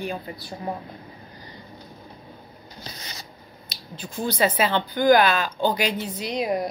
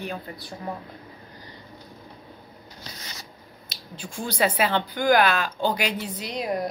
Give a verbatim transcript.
en fait sûrement. Du coup ça sert un peu à organiser euh,